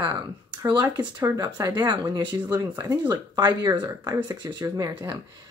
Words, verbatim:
um, her life gets turned upside down when, you know, she's living, I think she's like five years or five or six years she was married to him.